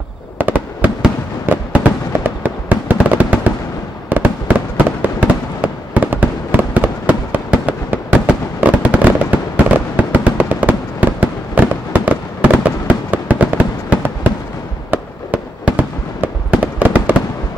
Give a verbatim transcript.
(no speech)